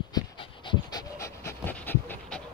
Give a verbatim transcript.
(no speech)